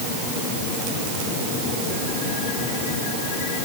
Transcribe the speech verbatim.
(no speech)